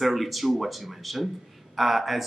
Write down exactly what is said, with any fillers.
necessarily true what you mentioned. Uh, as